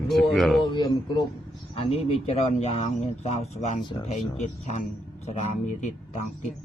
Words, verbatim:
รัวรัวเวียมกรุบอันนี้มีจรอนยางเนี่ยสาวสวรรค์เป็นเพลงเจ็ดชั้นสรามีทิศต่างติด